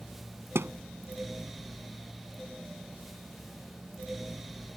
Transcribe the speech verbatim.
(no speech)